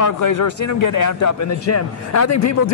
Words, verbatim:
Glazer, I've seen him get amped up in the gym. And I think people do